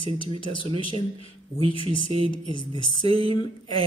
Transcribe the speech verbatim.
centimeter solution, which we said is the same as